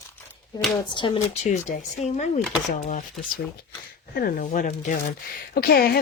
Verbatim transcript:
Even though it's ten minute Tuesday. See, my week is all off this week. I don't know what I'm doing. Okay, I have